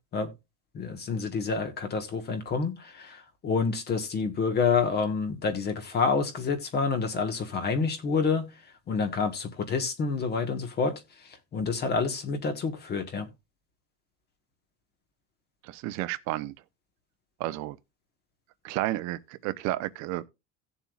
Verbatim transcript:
Ja, ja, sind sie dieser Katastrophe entkommen und dass die Bürger ähm, da dieser Gefahr ausgesetzt waren und das alles so verheimlicht wurde und dann kam es zu Protesten und so weiter und so fort. Und das hat alles mit dazu geführt, ja. Das ist ja spannend. Also kleine, äh, kle- äh,